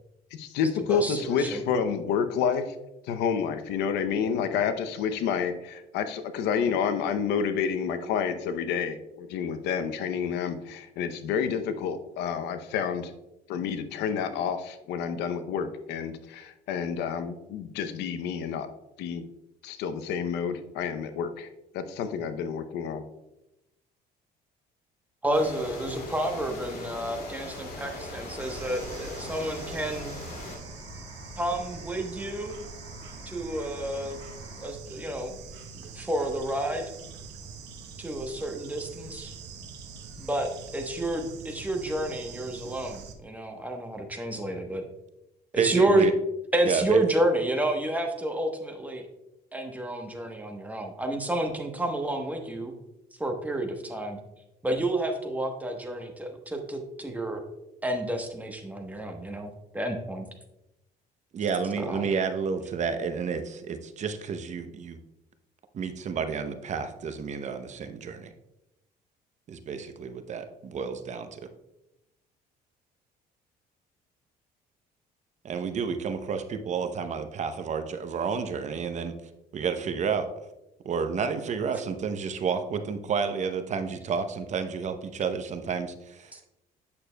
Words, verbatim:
It's It's the difficult to best switch solution. from work life to home life. You know what I mean? Like I have to switch my, I because I, you know, I'm I'm motivating my clients every day, working with them, training them, and it's very difficult. Uh, I've found for me to turn that off when I'm done with work and and um, just be me and not be still the same mode I am at work. That's something I've been working on. Well, there's a, there's a proverb in uh, Afghanistan, Pakistan says that someone can come with you to, uh, a, you know, for the ride to a certain distance, but it's your it's your journey and yours alone. You know, I don't know how to translate it, but it's your it's yeah, your it, journey. You know, you have to ultimately end your own journey on your own. I mean, someone can come along with you for a period of time, but you'll have to walk that journey to, to, to, to your end destination on your own, you know, the end point. Yeah, let me um, let me add a little to that. And it's it's just because you, you meet somebody on the path doesn't mean they're on the same journey, is basically what that boils down to. And we do, we come across people all the time on the path of our of our own journey, and then we got to figure out, or not even figure out, sometimes you just walk with them quietly, other times you talk, sometimes you help each other, sometimes